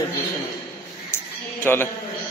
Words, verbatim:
चलो